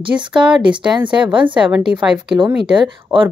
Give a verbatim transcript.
जिसका डिस्टेंस है एक सौ पचहत्तर किलोमीटर और